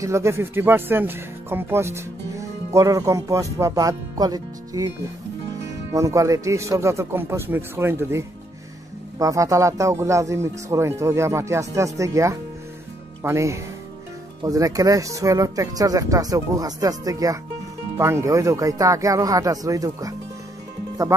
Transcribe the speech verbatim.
লগে fifty percent compost গড়র compost বা বাদ কোয়ালিটি নন কোয়ালিটি সব জাতের কম্পোস্ট মিক্স করে নিতে দিই বা ফাতালাতা ওগুলা আজি মিক্স করে নিতে গিয়া মাটি আস্তে আস্তে গিয়া মানে ওজনে খেলে সোয়েলের টেক্সচার একটা আছে ওগু আস্তে আস্তে গিয়া ভাঙ্গে ওই দৌকা এটা আগে আরো হাট আছে ওই দৌকা